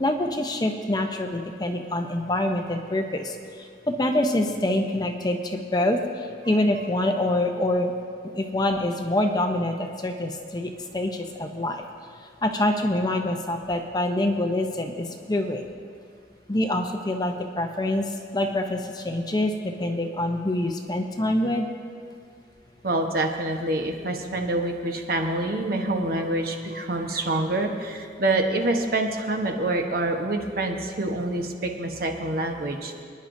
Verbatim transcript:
Languages shift naturally depending on environment and purpose. What matters is staying connected to both, even if one or, or if one is more dominant at certain st- stages of life. I try to remind myself that bilingualism is fluid. Do you also feel like the preference, like preferences changes depending on who you spend time with? Well, definitely. If I spend a week with family, my home language becomes stronger. But if I spend time at work or with friends who only speak my second language,